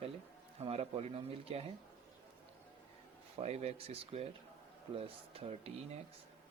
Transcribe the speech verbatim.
पहले हमारा पॉलिनोमियल क्या है, five x square plus thirteen x